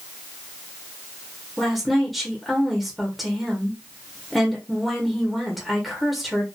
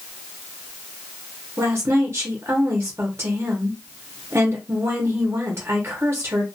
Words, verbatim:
Last night she only spoke to him, and when he went, I cursed her